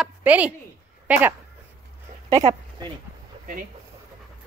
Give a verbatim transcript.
Benny, back up. Back up. Benny, Benny.